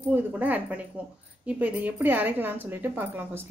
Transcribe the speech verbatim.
உப்பு இது கூட ஆட் பண்ணிக்குவோம். இப்போ இதை எப்படி அரைக்கலாம்னு சொல்லிட்டு பார்க்கலாம். ஃபர்ஸ்ட்